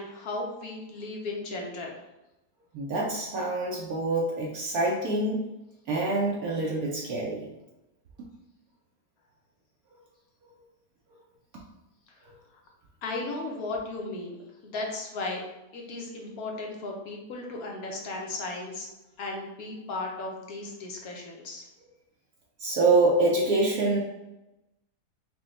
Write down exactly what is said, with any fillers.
how we live in general. That sounds both exciting and a little bit scary. I know what you mean. That's why it is important for people to understand science and be part of these discussions. So, education